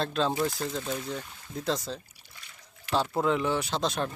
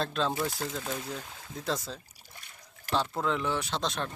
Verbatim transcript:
এক ড্রাম রয়েছে যেটা ওই যে দিতেছে, তারপরে হলো সাতাশ আট